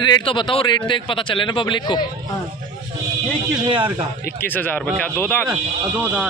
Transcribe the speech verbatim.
Rate तो बताओ, rate तो एक पता चले ना पब्लिक को। इक्कीस हजार का। इक्कीस हजार रुपये। क्या दो दांत? दो दांत।